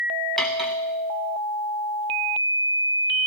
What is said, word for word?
(no speech)